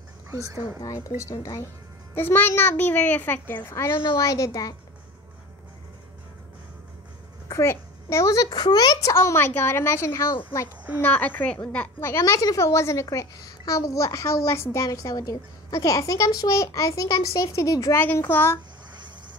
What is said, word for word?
Please don't die. Please don't die. This might not be very effective. I don't know why I did that. Crit. That was a crit? Oh my god. Imagine how, like, not a crit with that. Like, imagine if it wasn't a crit. How le how less damage that would do. Okay, I think I'm sweet. I think I'm safe to do Dragon Claw.